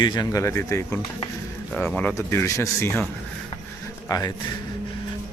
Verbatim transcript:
जंगल आहे तिथे एकूण मला वाटतं दीडशे सिंह आहेत.